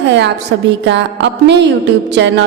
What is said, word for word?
है आप सभी का अपने यूट्यूब चैनल